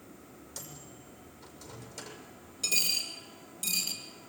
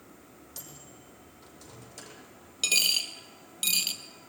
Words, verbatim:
(no speech)